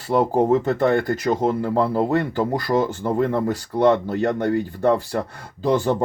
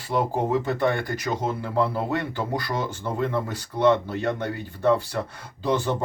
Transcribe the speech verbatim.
Славко, ви питаєте, чого нема новин? Тому що з новинами складно. Я навіть вдався до заборони.